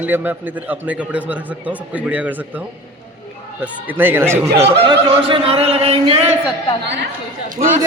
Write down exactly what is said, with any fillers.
लिए मैं अपनी अपने कपड़े उसमें रख सकता हूँ, सब कुछ बढ़िया कर सकता हूँ, बस इतना ही कहना चाहूँगा। जोर से नारा लगाएंगे।